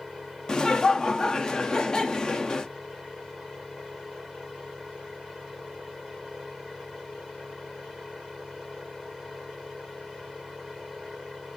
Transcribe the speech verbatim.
(no speech)